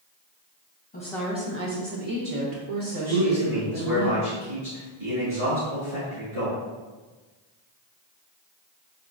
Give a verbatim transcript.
Osiris and Isis of Egypt were associated with the Buddhism means whereby Nile. she keeps the inexhaustible factory going.